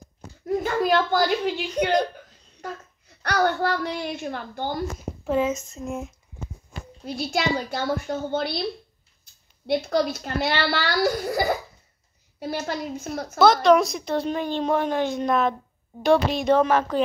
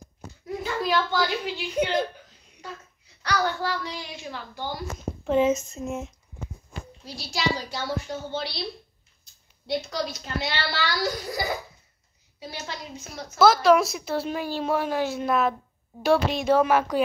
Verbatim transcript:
Tam ja panie widzicie? Tak. Ale hlavne je, že mám dom. Presne. Vidíte, môj kamoš to hovorím. Detkový kameraman. Tam ja pani by som... Potom si to zmení možno na dobrý dom, ako